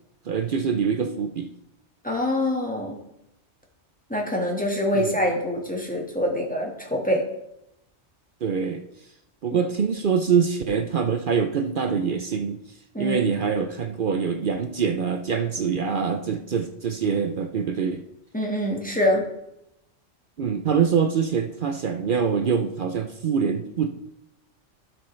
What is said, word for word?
对，就是留一个伏笔。哦，那可能就是为下嗯，一步就是做那个筹备。对。不过听说之前他们还有更大的野心，因为你嗯还有看过有杨戬啊、姜子牙啊这这这些的，对不对？嗯嗯，是。嗯，他们说之前他想要用好像复联复